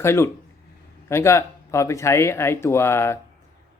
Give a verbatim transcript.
เคยหลุดงั้นก็พอไปใช้ไอ้ตัว